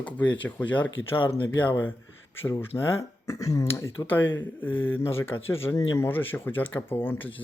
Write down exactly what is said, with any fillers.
kupujecie chłodziarki czarne, białe, przeróżne i tutaj narzekacie, że nie może się chłodziarka połączyć